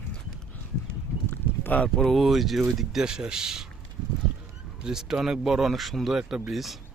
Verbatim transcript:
তারপর ওই যে ওই দিক দিয়ে শেষ। ব্রিজটা অনেক বড়, অনেক সুন্দর একটা ব্রিজ।